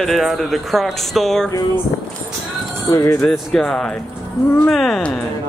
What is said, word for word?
Headed out of the Crocs store. Look at this guy. Man.